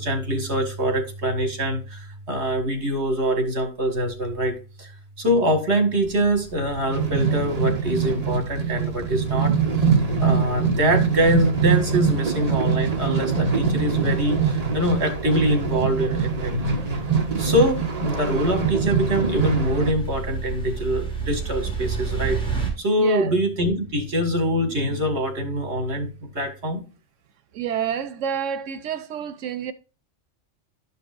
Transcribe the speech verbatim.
constantly search for explanation, uh, videos or examples as well, right? So offline teachers uh, help filter what is important and what is not. Uh, that guidance is missing online unless the teacher is very, you know, actively involved in, in it. So the role of teacher become even more important in digital digital spaces, right? So do Yes. you think teachers' role changed a lot in online platform? Yes, the teacher's role changes